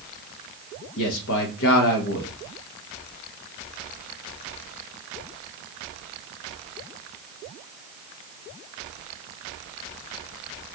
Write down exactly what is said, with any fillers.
Yes, by God I would.